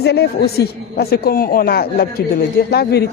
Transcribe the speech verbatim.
Les élèves aussi, parce que comme on a l'habitude de le dire, la vérité